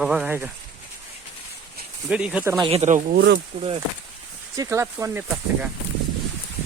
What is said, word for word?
बघा आहे का गडी खतरनाक घेत राहू उरब कुठं चिखलात कोण नेत असते का